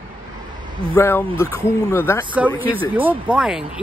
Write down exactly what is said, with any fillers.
round the corner that so quick, is it? So if you're buying